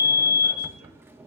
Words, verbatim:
passenger.